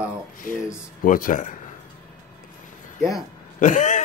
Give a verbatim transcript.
Is what's that? Yeah.